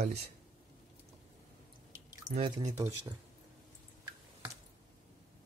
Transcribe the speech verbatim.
Но это не точно.